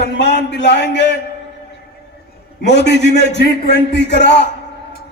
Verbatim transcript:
सम्मान दिलाएंगे। मोदी जी ने जी ट्वेंटी करा,